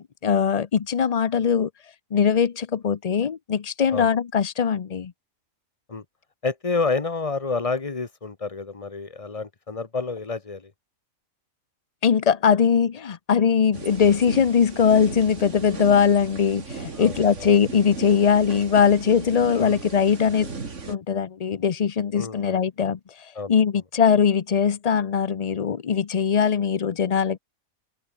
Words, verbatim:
ఆహ్, ఇచ్చిన మాటలు నెరవేర్చకపోతే నెక్స్ట్ టైమ్ అవును. రావడం కష్టమండి. హ్మ్. అయితే అయినా వారు అలాగే జేస్తూ ఉంటారు గదా! మరి అలాంటి సందర్భాల్లో ఎలా జేయాలి? ఇంకా అది, అది డెసిషన్ తీసుకోవాల్సింది పెద్ద పెద్ద వాళ్ళండి. అవును. ఇట్లా చెయ్ ఇది చెయ్యాలి. వాళ్ళ చేతిలో హ్మ్. వాళ్ళకి రైట్ అనేది ఉంటదండి. డెసిషన్ హ్మ్. తీసుకునే హ్మ్. రైట్. అవును. అవును. ఇవిచ్చారు, ఇవి చేస్తా అన్నారు మీరు. ఇవి చెయ్యాలి మీరు జనాలకి.